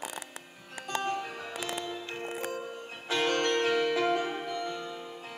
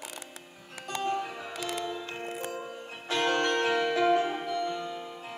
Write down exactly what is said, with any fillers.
(no speech)